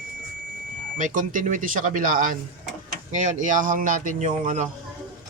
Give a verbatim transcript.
May continuity siya kabilaan. Ngayon, iahang natin yung ano,